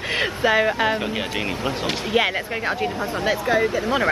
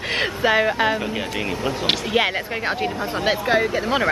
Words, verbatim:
So um, let's go get our Genie Plus on. Yeah, let's go get our Genie Plus on. Let's go get the monorail.